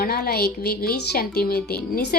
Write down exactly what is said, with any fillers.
मनाला एक वेगळीच शांती मिळते. निसर्ग